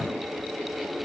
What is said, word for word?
(no speech)